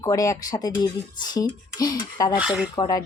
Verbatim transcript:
করে একসাথে দিয়ে দিচ্ছি তাড়াতাড়ি করার